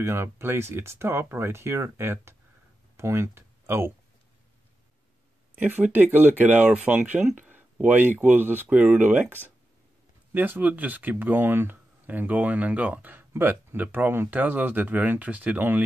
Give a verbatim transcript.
We're going to place its top right here at zero point zero. If we take a look at our function, y equals the square root of x, this would just keep going and going and going. But the problem tells us that we're interested only